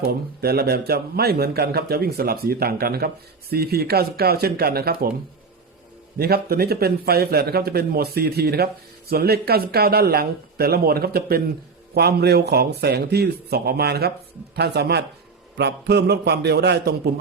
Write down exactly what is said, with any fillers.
ผมแต่ละแบบจะไม่เหมือนกันครับจะวิ่งสลับสีต่างกันนะครับ ซี พี เก้าสิบเก้าเช่นกันนะครับผมนี่ครับตัวนี้จะเป็นไฟแฟลชนะครับจะเป็นโหมด ซี ที นะครับส่วนเลขเก้าสิบเก้าด้านหลังแต่ละโหมดนะครับจะเป็นความเร็วของแสงที่ส่องออกมานะครับท่านสามารถปรับเพิ่มลดความเร็วได้ตรงปุ่ม